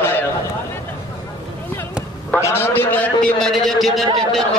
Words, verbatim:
Bersama dengan tim manajer tim dan kapten